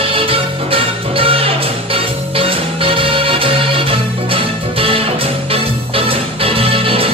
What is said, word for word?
(no speech)